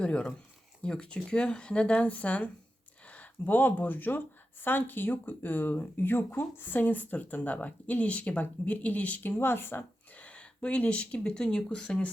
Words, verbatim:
görüyorum yük çünkü neden sen Boğa burcu sanki yük, yükü senin sırtında bak. İlişki bak, bir ilişkin varsa bu ilişki bütün yükü senin